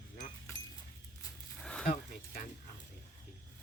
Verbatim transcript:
เนาะต้องให้การเอา